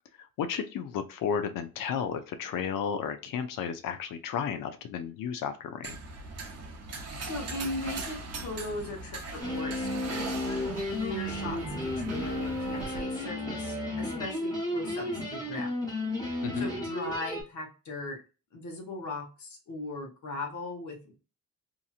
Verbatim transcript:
What should you look for to then tell if a trail or a campsite is actually dry enough to then use after rain? So when you take photos or trip reports, include clear shots of the trail or campsite surface, especially close-ups to the ground. Hmm. So dry, packed dirt, visible rocks, or gravel with